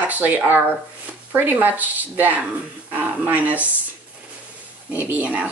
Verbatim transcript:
actually are pretty much them, uh, minus maybe, you know,